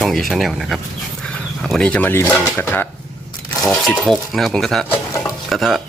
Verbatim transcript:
ช่อง เอ Channel นะครับวันนี้จะมารีวิวกระทะขอบสิบหกนะครับผมกระทะกระทะ